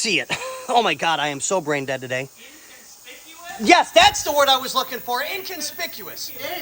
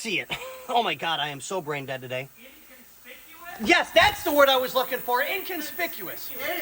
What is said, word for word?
see it. Oh my God, I am so brain dead today. Yes, that's the word I was looking for. Inconspicuous.